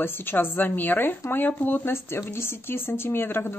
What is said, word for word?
Сейчас замеры. Моя плотность в десяти сантиметрах.